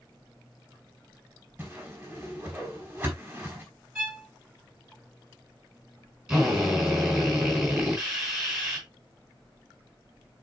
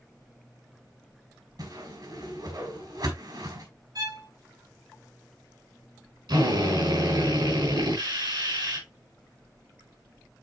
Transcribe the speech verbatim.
(no speech)